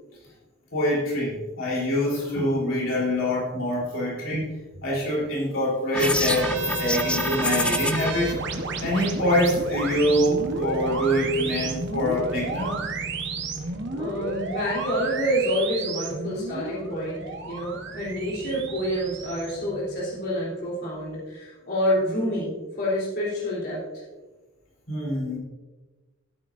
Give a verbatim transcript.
Poetry. I used to read a lot more poetry. I should incorporate that back into my reading habit. Any poets you or do recommend for a beginner? Um, Matt Oliver is always a wonderful starting point. You know, her nature poems are so accessible and profound, or Rumi for his spiritual depth. Hmm.